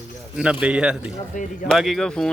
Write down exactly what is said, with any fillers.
ਨੱਬੇ ਹਜ਼ਾਰ ਦੀ। ਬਾਕੀ ਕੋਈ ਫੋਨ